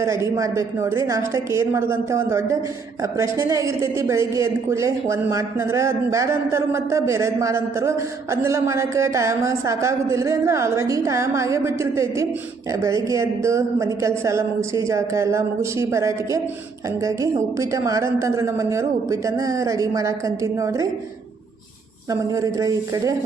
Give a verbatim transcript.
Ready ಮಾಡ್ಬೇಕು ನೋಡ್ರಿ. ನಾಷ್ಟಕ್ಕೆ ಏನು ಮಾಡೋದಂತ ಒಂದು ದೊಡ್ಡ ಪ್ರಶ್ನೆನೇ ಆಗಿರ್ತೈತಿ. ಬೆಳಿಗ್ಗೆ ಎದ್ದ ಕೂಡಲೇ ಒಂದು ಮಾಡ್ತಂದ್ರೆ ಅದನ್ನ ಬೇಡ ಅಂತಾರು ಮತ್ತು ಬೇರೆದು ಮಾಡಂತಾರು. ಅದನ್ನೆಲ್ಲ ಮಾಡೋಕ್ಕೆ ಟೈಮ್ ಸಾಕಾಗೋದಿಲ್ಲ ರೀ. ಅಂದ್ರೆ ಆಲ್ರೆಡಿ ಟೈಮ್ ಆಗೇ ಬಿಟ್ಟಿರ್ತೈತಿ ಬೆಳಿಗ್ಗೆ ಎದ್ದು ಮನೆ ಕೆಲಸ ಎಲ್ಲ ಮುಗಿಸಿ ಜಾಕ ಎಲ್ಲ ಮುಗಿಸಿ ಬರಾಟಿಗೆ. ಹಾಗಾಗಿ ಉಪ್ಪಿಟ್ಟು ಮಾಡಂತಂದ್ರೆ ನಮ್ಮ ಮನೆಯವರು ಉಪ್ಪಿಟ್ಟನ್ನು ರೆಡಿ ಮಾಡಾಕಂತೀನಿ ನೋಡ್ರಿ. ನಮ್ಮ ಮನೆಯವರು ಇದ್ರೆ ಈ ಕಡೆ